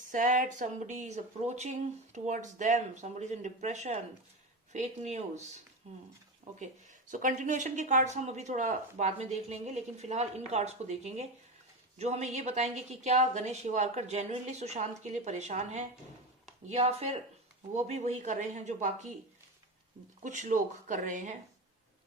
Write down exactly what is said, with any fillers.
sad, somebody is approaching towards them, somebody is in depression, fake news. Okay, so continuation के cards हम अभी थोड़ा बाद में देख लेंगे, लेकिन फिलहाल इन कार्ड्स को देखेंगे जो हमें ये बताएंगे कि क्या गणेश हिवारकर जेन्युइनली सुशांत के लिए परेशान है, या फिर वो भी वही कर रहे हैं जो बाकी कुछ लोग कर रहे हैं,